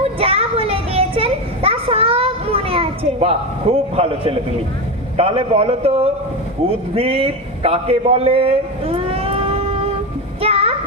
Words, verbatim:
যা বলে দিয়েছেন তা সব মনে আছে। বাহ, খুব ভালো ছেলে তুমি। তাহলে বলো তো উদ্ভিদ কাকে বলে?